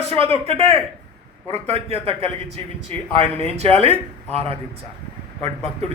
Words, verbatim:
ఉద్దేశం అది ఒక్కటే, కృతజ్ఞత కలిగి జీవించి ఆయనను ఏం చేయాలి? ఆరాధించాలి. కాబట్టి భక్తుడు